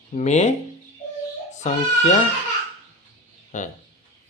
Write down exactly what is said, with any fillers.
में संख्या है।